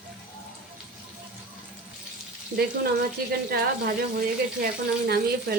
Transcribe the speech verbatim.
দেখুন আমার চিকেনটা ভাজা হয়ে গেছে, এখন আমি নামিয়ে ফেল